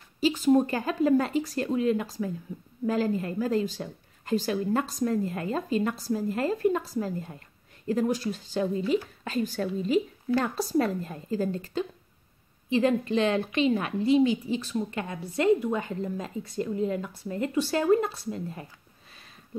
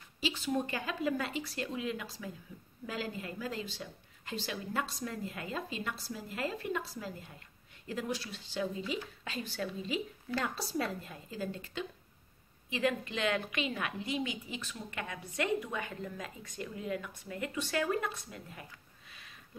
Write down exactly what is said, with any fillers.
إكس مكعب لما إكس يؤول إلى ناقص ما لا نهاية ماذا يساوي؟ حيساوي ناقص ما نهاية في ناقص ما نهاية في ناقص ما نهاية. إذا واش يساوي لي؟ راح يساوي لي ناقص ما لا نهاية. إذا نكتب، إذا لقينا ليميت إكس مكعب زائد واحد لما إكس يؤول إلى ناقص ما نهاية تساوي ناقص ما نهاية.